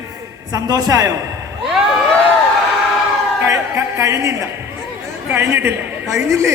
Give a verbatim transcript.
സന്തോഷായോ? കഴിഞ്ഞില്ല കഴിഞ്ഞിട്ടില്ല കഴിഞ്ഞില്ലേ?